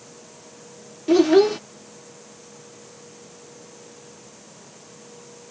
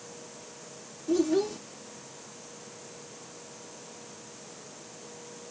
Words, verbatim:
Meet me.